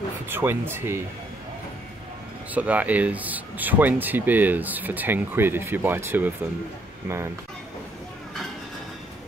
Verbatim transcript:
for twenty. So that is twenty beers for ten quid if you buy two of them, man.